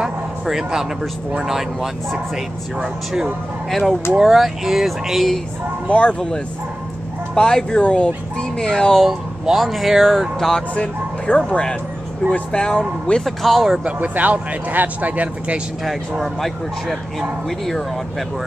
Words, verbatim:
Her impound number is four nine one, six eight zero two. And Aurora is a marvelous five-year-old female long-haired dachshund, purebred, who was found with a collar but without attached identification tags or a microchip in Whittier on February